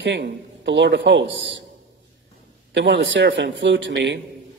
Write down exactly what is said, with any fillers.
King, the Lord of hosts. Then one of the seraphim flew to me,